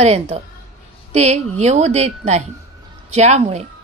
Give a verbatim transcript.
पर्यंत ते येऊ देत नाही, ज्यामुळे